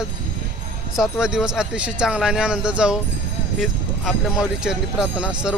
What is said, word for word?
सातवा दिवस अतिशय चांगला आणि आनंद जावो ही आपल्या माऊली चरणी प्रार्थना. सर्व